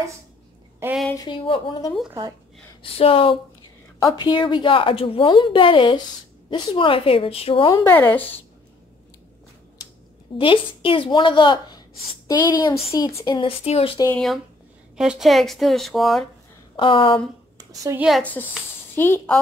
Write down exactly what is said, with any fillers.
and show you what one of them look like. So up here we got a Jerome Bettis. This is one of my favorites, Jerome Bettis. This is one of the stadium seats in the Steelers Stadium. Hashtag Steelers Squad. Um, so yeah, it's a seat of